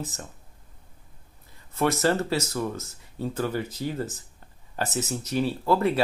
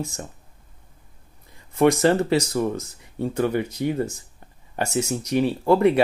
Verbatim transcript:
atenção, forçando pessoas introvertidas a se sentirem obrigadas